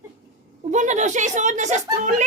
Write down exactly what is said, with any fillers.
Uban na daw siya isuod na sa stroller.